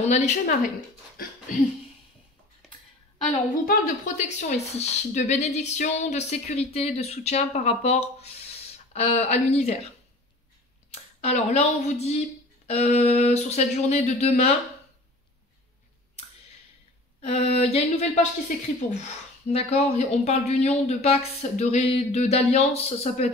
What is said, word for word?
On a l'effet marraine. Alors, on vous parle de protection ici, de bénédiction, de sécurité, de soutien par rapport euh, à l'univers. Alors là, on vous dit, euh, sur cette journée de demain, euh, il y a une nouvelle page qui s'écrit pour vous. D'accord? On parle d'union, de pax, de d'alliance, ça peut être